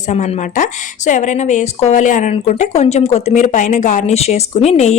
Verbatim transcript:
వేసామన్నమాట. So ఎవరైనా వేసుకోవాలి అని అనుకుంటే కొంచెం కొత్తిమీర పైన గార్నిష్ చేసుకుని నెయ్యి